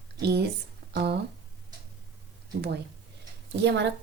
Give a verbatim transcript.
Is a boy. ये हमारा